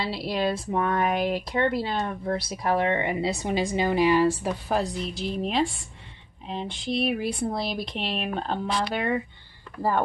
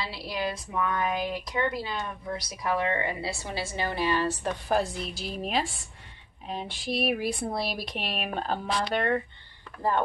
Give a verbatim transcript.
One is my Carabina Versicolor, and this one is known as the Fuzzy Genius. And she recently became a mother. That